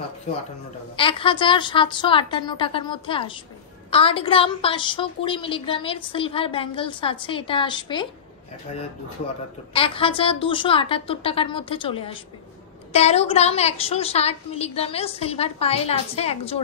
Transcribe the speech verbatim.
সাতশো আটান্ন টাকা, এক হাজার সাতশো আটান্ন টাকার মধ্যে আসবে। আট গ্রাম পাঁচশো কুড়ি মিলিগ্রামের সিলভার ব্যাঙ্গেলস আছে, এটা আসবে এক হাজার দুশো আটাত্তর এক হাজার দুশো আটাত্তর টাকার মধ্যে চলে আসবে। তেরো গ্রাম একশো ষাট মিলিগ্রামের সিলভার পায়েল আছে এক জোড়া,